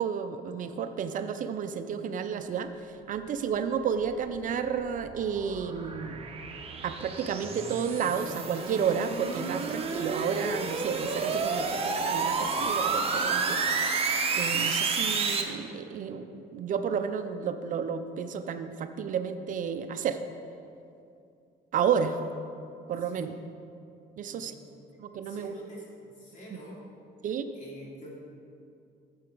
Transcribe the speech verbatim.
mejor, pensando así como en sentido general en la ciudad. Antes igual uno podía caminar eh, a prácticamente todos lados, a cualquier hora, porque estaba tranquilo. Ahora, no sé, pensar que como eh, no sé si eh, yo por lo menos lo, lo, lo pienso tan factiblemente hacer. Ahora, por lo menos. Eso sí, como que no me gusta. Sí.